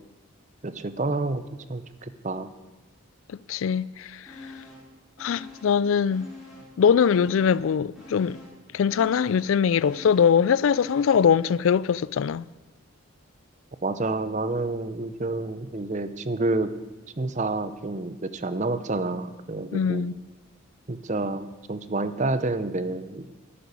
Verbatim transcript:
며칠 떠나는 것도 참 좋겠다. 그치. 아, 나는, 너는 요즘에 뭐, 좀, 괜찮아? 요즘에 일 없어? 너 회사에서 상사가 너 엄청 괴롭혔었잖아. 맞아. 나는 요즘 이제 진급 심사 좀 며칠 안 남았잖아. 그래가지고 음, 진짜 점수 많이 따야 되는데